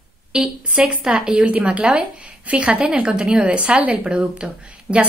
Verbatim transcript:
Y sexta y última clave, fíjate en el contenido de sal del producto. Ya